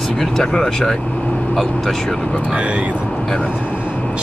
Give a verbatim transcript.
Günü tekrar aşağı alıp taşıyorduk onları. Evet. Evet.